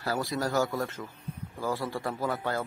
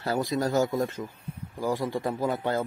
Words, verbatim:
Ja musíme ho ako lepšiu. Lebo som to tam ponadpájal.